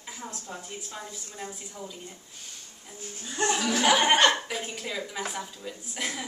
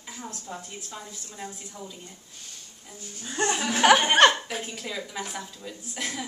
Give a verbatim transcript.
a house party, it's fine if someone else is holding it. And they can clear up the mess afterwards.